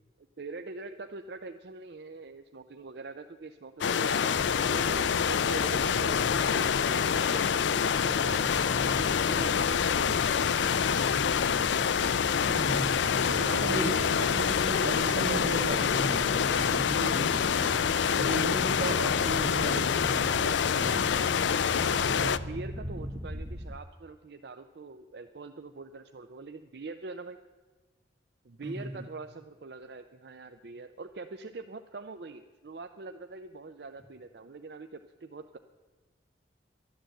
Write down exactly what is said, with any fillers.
Cigarette cigarette का तो इतना टेंशन नहीं है स्मोकिंग वगैरह का, क्योंकि बियर का तो हो चुका है, क्योंकि शराब तो ठीक है, दारू तो अल्कोहल तो पूरी तरह छोड़ दूंगा, लेकिन बियर जो है ना भाई, बियर का थोड़ा सा मेरे को लग रहा है कि हाँ यार बियर, और कैपेसिटी बहुत कम हो गई। शुरुआत में लगता था कि बहुत ज्यादा पी लेता हूँ, लेकिन अभी कैपेसिटी बहुत कम।